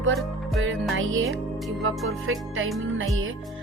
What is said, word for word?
पर वेळ नाहीये किंवा परफेक्ट टायमिंग नाहीये.